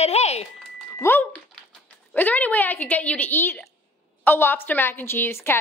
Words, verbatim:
said, hey, well, is there any way I could get you to eat a lobster mac and cheese